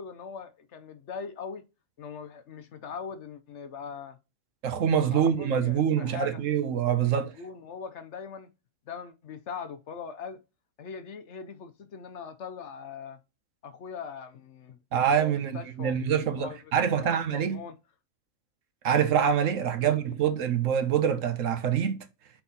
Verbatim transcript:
ان هو كان متضايق قوي انه مش متعود ان يبقى اخوه مظلوم ومسجون ومش عارف ايه وبالظبط، وهو كان دايما دايما بيساعده. فهو قال هي دي هي دي فرصتي ان انا اطلع اخويا اه من من المستشفى بالظبط. عارف وقتها عمل ايه؟ عارف راح عمل ايه؟ راح جاب البود... البودره بتاعت العفاريت